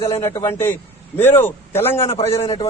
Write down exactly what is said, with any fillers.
ప్రజలైనటువంటి మీరు తెలంగాణ ప్రజలైనటువంటి